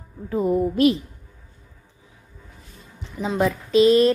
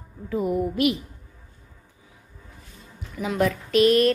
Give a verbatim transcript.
धोबी. Number तेर